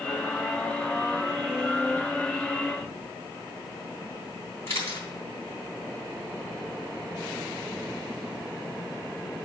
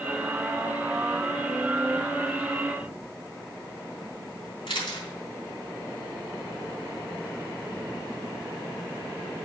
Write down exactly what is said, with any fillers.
(no speech)